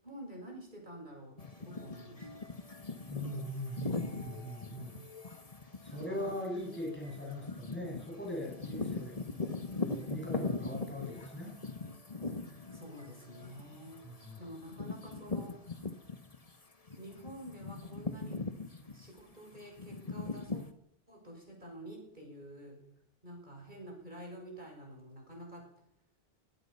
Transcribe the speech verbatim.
本で何してたんだろう。それはいい経験をされますからね。そこで人生で見方が変わったわけですね。そうですね。でもなかなかその日本ではこんなに仕事で結果を出そうとしてたのにっていうなんか変なプライドみたいなのもなかなか